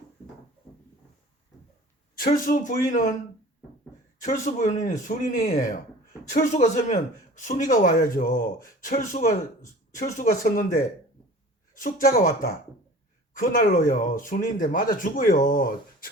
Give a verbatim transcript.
철수 부인은 철수 부인은 순인이에요. 철수가 서면 순이가 와야죠. 철수가 철수가 섰는데 숙자가 왔다. 그날로요 순인인데 맞아 죽어요.